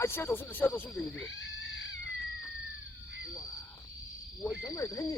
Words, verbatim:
아 시야 좋습니다. 시야 좋습니다. 이거 지금. 와, 와 정말 했니?